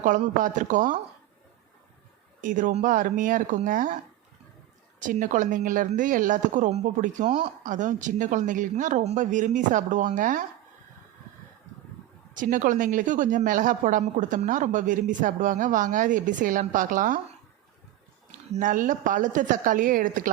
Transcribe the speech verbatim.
குழம்பு பார்த்துருக்கோம். இது ரொம்ப அருமையாக இருக்குங்க. சின்ன குழந்தைங்கள்லேருந்து எல்லாத்துக்கும் ரொம்ப பிடிக்கும். அதுவும் சின்ன குழந்தைங்களுக்குங்க ரொம்ப விரும்பி சாப்பிடுவாங்க. சின்ன குழந்தைங்களுக்கு கொஞ்சம் மிளகா போடாமல் கொடுத்தோம்னா ரொம்ப விரும்பி சாப்பிடுவாங்க. வாங்க அது எப்படி செய்யலான்னு பார்க்கலாம். நல்ல பழுத்த தக்காளியே எடுத்துக்கலாம்.